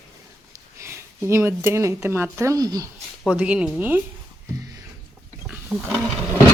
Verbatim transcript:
ఈ మధ్యనైతే మాత్రం పొదిగినాయి.